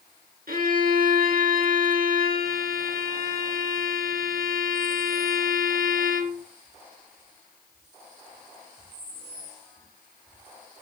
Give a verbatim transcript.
(no speech)